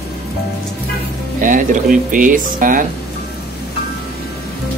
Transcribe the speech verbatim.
Ayan, jeruk nipis kan.